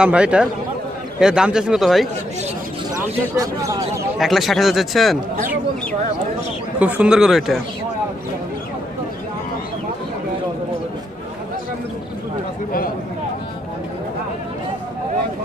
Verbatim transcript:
দাম ভাই এটার এর দাম চাচ্ছেন কত ভাই? এক লাখ ষাট হাজার চাচ্ছেন। খুব সুন্দর করে এটা।